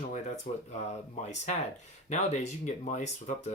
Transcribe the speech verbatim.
That's what uh, mice had. Nowadays, you can get mice with up to